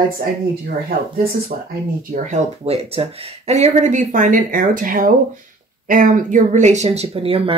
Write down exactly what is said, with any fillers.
I need your help. This is what I need your help with. And you're going to be finding out how um, your relationship and your marriage